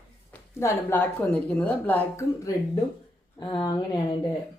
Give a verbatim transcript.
ഇതാണ് ബ്ലാക്ക് വന്നിരിക്കുന്നത്. ബ്ലാക്കും റെഡും അങ്ങനെയാണ് എൻ്റെ